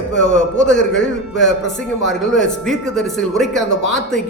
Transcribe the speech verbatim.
போதகர்கள், பிரசங்கமார்கள், தீர்க்க தரிசிகள் உரைக்க அந்த வார்த்தைக்கு